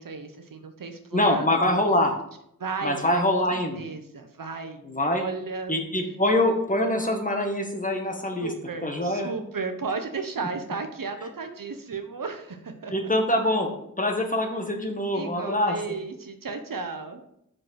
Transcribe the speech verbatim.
a esse, assim, não ter Não, mas explorado vai rolar. bastante. Vai, Mas vai vai, com rolar ainda. certeza, vai. Vai. Olha, E, e põe, o, põe o Lençóis Maranhenses aí nessa lista, tá super, joia? super, pode deixar, está aqui anotadíssimo. Então tá bom. Prazer falar com você de novo. Um abraço. Igualmente, tchau, tchau.